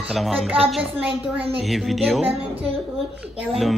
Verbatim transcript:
ሰላም አለይኩም ይሄ ቪዲዮ